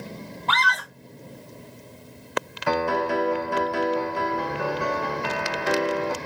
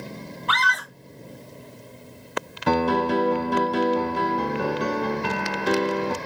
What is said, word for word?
(no speech)